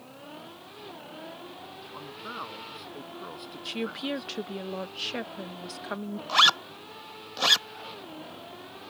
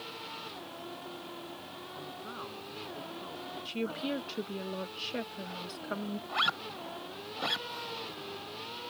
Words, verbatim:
She appeared to be a large ship and was coming